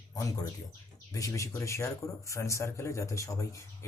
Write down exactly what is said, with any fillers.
On করে দিও। বেশি বেশি করে শেয়ার করো ফ্রেন্ড সার্কেলে, যাতে সবাই